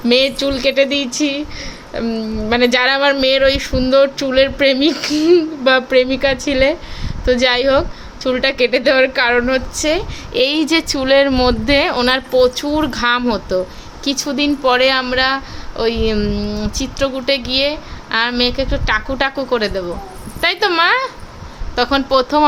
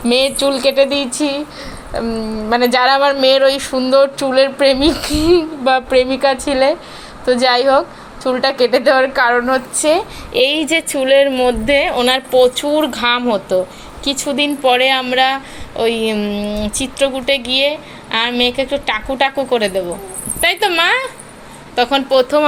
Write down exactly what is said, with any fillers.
মেয়ের চুল কেটে দিয়েছি। মানে যারা আমার মেয়ের ওই সুন্দর চুলের প্রেমিক বা প্রেমিকা ছিলে, তো যাই হোক চুলটা কেটে দেওয়ার কারণ হচ্ছে এই যে চুলের মধ্যে ওনার প্রচুর ঘাম হতো। কিছুদিন পরে আমরা ওই চিত্রকূটে গিয়ে আর মেয়েকে একটু টাকু টাকু করে দেবো, তাই তো মা? তখন প্রথম